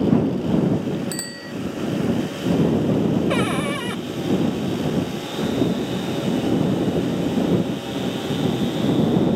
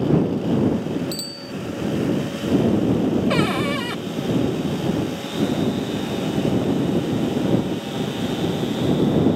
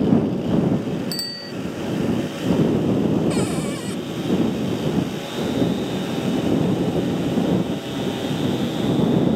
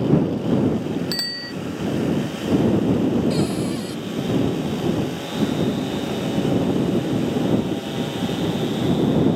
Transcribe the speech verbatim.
(no speech)